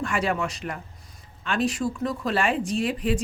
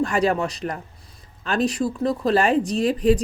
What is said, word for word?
ভাজা মশলা। আমি শুকনো খোলায় জিরে ভেজে